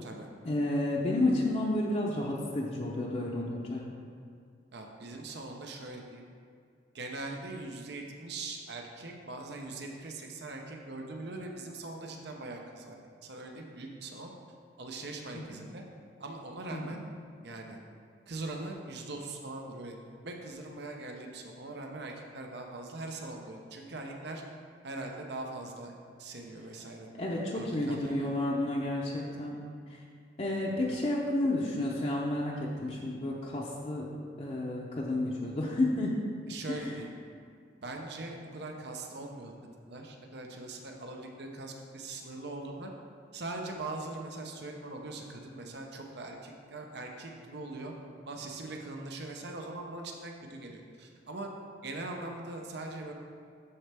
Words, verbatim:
Tabii. Eee, benim açımdan böyle biraz rahatsız edici oluyordu öyle olunca. Ya bizim salonda şöyle diyeyim. Genelde yüzde yetmiş erkek, bazen yüzde yetmiş seksen erkek gördüğüm oluyor ve bizim salonda cidden bayağı kız var. Yani sana öyle diyeyim, büyük bir salon. Alışveriş merkezinde. Ama ona rağmen yani kız oranı yüzde otuz falan böyle. Ve kızların bayağı geldiği bir salon. Ona rağmen erkekler daha fazla her salonda oluyor. Çünkü erkekler herhalde daha fazla seviyor vesaire. Evet, çok Öyle ilgi kalıyor. duyuyorlar buna gerçekten. Eee, peki şey hakkında ne düşünüyorsun ya, merak ettim şimdi, böyle kaslı eee, kadın vücudu. Şöyle diyeyim. Bence o kadar kaslı olmuyor kadınlar. Ne kadar çalışsa alabilecekleri kas kütlesi sınırlı olduğundan sadece bazıları mesela sürekli oluyorsa kadın mesela çok da erkek yani erkek gibi oluyor. Ama sesi bile kalınlaşıyor vesaire o zaman bana cidden kötü geliyor. Ama genel anlamda sadece